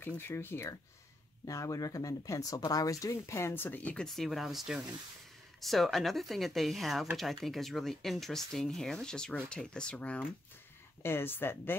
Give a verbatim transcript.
looking through here. Now, I would recommend a pencil, but I was doing pen so that you could see what I was doing. So another thing that they have, which I think is really interesting here, let's just rotate this around, is that they